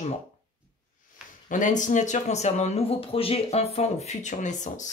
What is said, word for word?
On a une signature concernant de nouveaux projets, enfants ou futures naissances.